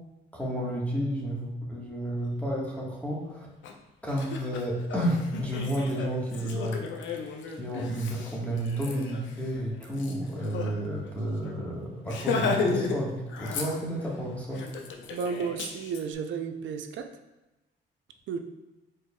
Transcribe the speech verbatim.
Comme on le dit, je ne veux, je ne veux pas être accro, car euh, je vois des gens qui, euh, qui ont des problèmes d'obésité et tout, euh, de- à cause de la console. Et toi, quelle est ta pensée? Bah, moi aussi, euh, j'avais une P S quatre.